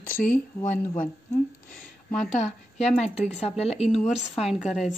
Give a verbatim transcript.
Three one one. मग आता या matrix आपल्याला इन्व्हर्स फाइंड करायचं.